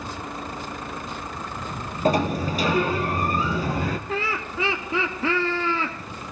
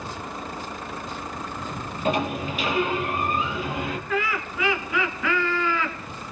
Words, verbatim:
(no speech)